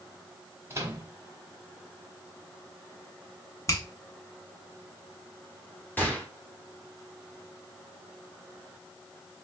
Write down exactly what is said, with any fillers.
(no speech)